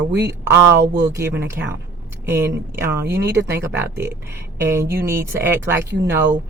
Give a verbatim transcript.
We all will give an account. And uh, you need to think about that. And you need to act like you know